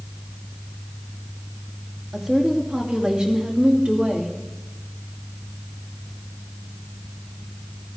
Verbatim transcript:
A third of the population had moved away.